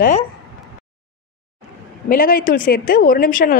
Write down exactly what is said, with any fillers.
மிளகாய்த்தூள் சேர்த்து ஒரு நிமிஷம்